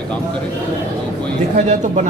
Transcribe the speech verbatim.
काम करें तो कोई देखा जाए तो बना